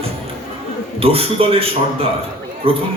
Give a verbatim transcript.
দস্যু দলের সর্দার প্রথম